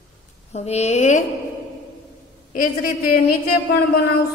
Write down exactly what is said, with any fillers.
હવે એ જ રીતે નીચે પણ બનાવશું।